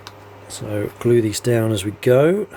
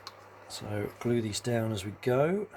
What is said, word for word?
So glue these down as we go.